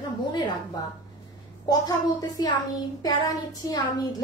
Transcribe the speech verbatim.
মনে রাখবা, কথা বলতেছি আমি, প্যারা নিচ্ছি আমি।